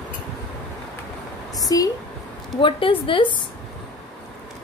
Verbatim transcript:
See, what is this?